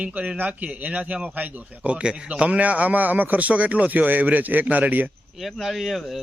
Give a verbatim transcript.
કરી નાખીએ એનાથી આમાં ફાયદો છે. ઓકે, તમને આમાં આમાં ખર્ચો કેટલો થયો એવરેજ એક નારળીએ? એક નારળીએ